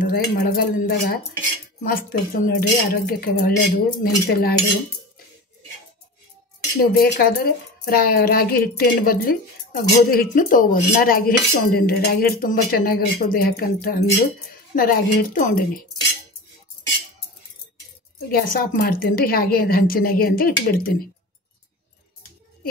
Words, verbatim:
ಮಳೆಗಾಲದಿಂದಾಗ ಮಸ್ತ್ ಇರ್ತದೆ ನೋಡಿರಿ, ಆರೋಗ್ಯಕ್ಕೆ ಒಳ್ಳೆಯದು ಮೆಂತ್ಯ ಲಾಡು. ನೀವು ಬೇಕಾದರೆ ರಾಗಿ ಹಿಟ್ಟಿನ ಬದಲು ಗೋಧಿ ಹಿಟ್ಟನ್ನು ತೊಗೋಬೋದು. ನಾ ರಾಗಿ ಹಿಟ್ಟು ತೊಗೊಂಡೀನಿ ರೀ, ರಾಗಿ ಹಿಟ್ಟು ತುಂಬ ಚೆನ್ನಾಗಿರ್ತದೆ ದೇಹಕ್ಕಂತ ಅಂದು ನಾ ರಾಗಿ ಹಿಟ್ಟು ತೊಗೊಂಡೀನಿ. ಗ್ಯಾಸ್ ಆಫ್ ಮಾಡ್ತೀನಿ ರೀ, ಹಾಗೆ ಅದು ಹಂಚಿನಾಗೆ ಅಂತ ಇಟ್ಬಿಡ್ತೀನಿ.